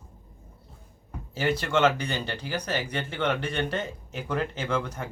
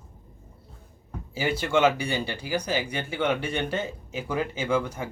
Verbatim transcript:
এই হচ্ছে গলার ডিজাইনটা, ঠিক আছে। এক্স্যাক্টলি গলার ডিজাইনটা একুরেট এভাবে থাকবে।